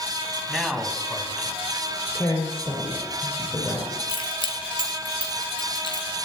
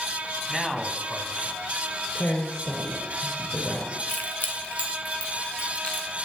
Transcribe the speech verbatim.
Now, question. Turn the bell.